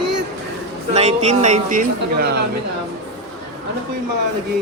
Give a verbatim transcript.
nineteen, nineteen. Grabe. Ano po yung mga naging